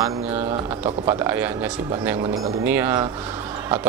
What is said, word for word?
atau kepada ayahnya si Bana yang meninggal dunia, atau